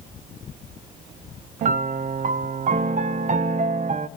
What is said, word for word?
(no speech)